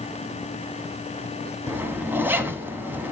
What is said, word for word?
(no speech)